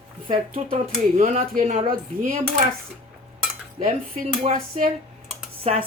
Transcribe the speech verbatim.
Fait tout entrer, yon entrer dans l'autre bien boissé. L'aime fin boissé, ça